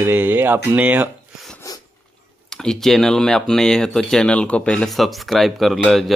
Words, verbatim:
ये आपने इस चैनल में अपने ये है तो चैनल को पहले सब्सक्राइब कर लो।